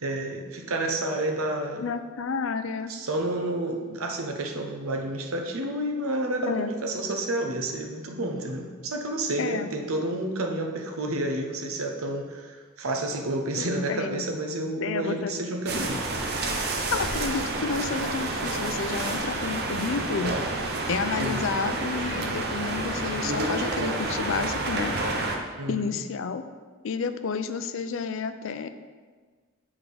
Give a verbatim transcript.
É, ficar nessa área da Nessa área. só no assim, na questão do administrativo e na área da É. comunicação social, ia ser muito bom, entendeu. Só que eu não sei, né, É. tem todo um caminho a percorrer aí, não sei se é tão fácil assim como eu pensei na minha É. cabeça, mas eu É, imagino que você seja um caminho. Eu acredito que não seja tão difícil, você já entra com um currículo, é analisado e dependendo você só faz aquele curso básico, né, Uhum. inicial, e depois você já é até